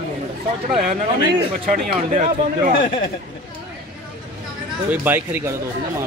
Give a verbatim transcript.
ਸੌ ਚੜਾਇਆ ਇਹਨਾਂ ਨੇ ਬੱਚਾ ਨਹੀਂ ਆਣ ਦਿਆ। ਕੋਈ ਬਾਈਕ ਖੜੀ ਕਰ ਦੋ ਨਾ।